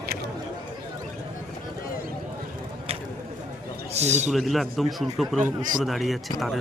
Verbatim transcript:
তুলে দিল একদম শুল্ক উপরে উপরে দাঁড়িয়ে যাচ্ছে তাদের